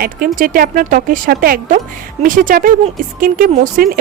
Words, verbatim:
night cream, যেটা আপনার ত্বকের সাথে একদম মিশে যাবে এবং স্কিনকে মসৃণ